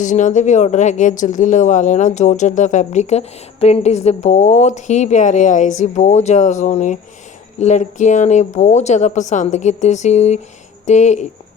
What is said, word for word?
ਜਿਨ੍ਹਾਂ ਦੇ ਵੀ ਆਰਡਰ ਹੈਗੇ ਜਲਦੀ ਲਗਵਾ ਲੈਣਾ। ਜੋਰਜਟ ਦਾ ਫੈਬਰਿਕ, ਪ੍ਰਿੰਟ ਇਸ ਦੇ ਬਹੁਤ ਹੀ ਪਿਆਰੇ ਆਏ ਸੀ, ਬਹੁਤ ਜ਼ਿਆਦਾ ਸੋਹਣੇ। ਲੜਕੀਆਂ ਨੇ ਬਹੁਤ ਜ਼ਿਆਦਾ ਪਸੰਦ ਕੀਤੇ ਸੀ। ਤੇ